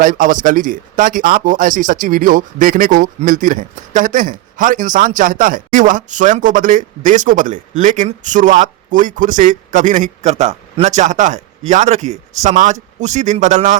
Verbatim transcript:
Subscribe अवश्य कर लीजिए ताकि आपको ऐसी सच्ची वीडियो देखने को मिलती रहे। कहते हैं हर इंसान चाहता है कि वह स्वयं को बदले, देश को बदले, लेकिन शुरुआत कोई खुद से कभी नहीं करता, न चाहता है। याद रखिए, समाज उसी दिन बदलना